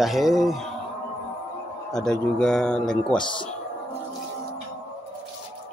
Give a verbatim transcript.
jahe, ada juga lengkuas.